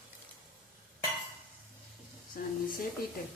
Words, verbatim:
So, saya tidak